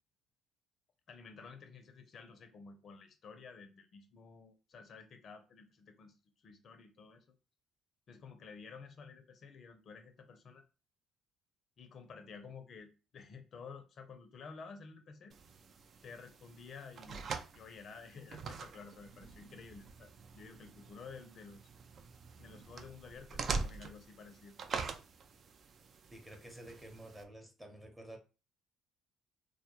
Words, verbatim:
Alimentaron la inteligencia artificial, no sé, como con la historia del, del mismo, o sea, sabes que cada N P C te cuenta su, su historia y todo eso. Entonces, como que le dieron eso al N P C, le dieron, tú eres esta persona, y compartía como que todo, o sea, cuando tú le hablabas al N P C, te respondía y, y oye, era, era espectacular, o sea, me pareció increíble. O sea, yo digo que el futuro de, de los, de los juegos de mundo abierto es también algo así parecido. Sí, creo que ese de qué mod hablas también recuerda